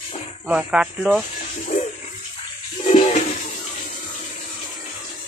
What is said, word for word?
মা কাটলো।